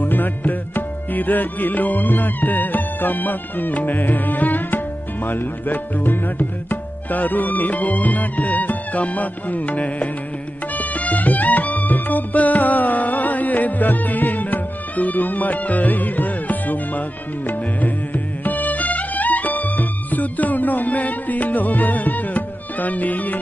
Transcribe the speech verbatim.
උන්නට ඉරගිලුන්නට කමක් නෑ මල් වැටුනට තරුණි වුණට කමක් නෑ ඔබ ආයේ දකින තුරු මට ඉවසුමක් නෑ සුදු නොමැති ලොවක තනියේ